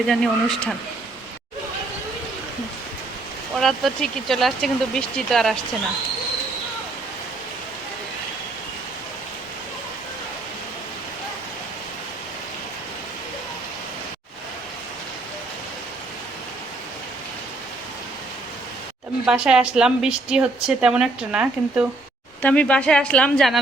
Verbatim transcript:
জানি অনুষ্ঠান। ওরা তো ঠিকই চলে আসছে, কিন্তু বৃষ্টি তো আর আসছে না। আমি বাসায় আসলাম, বৃষ্টি হচ্ছে তেমন একটা না, কিন্তু তো আমি বাসায় আসলাম জানা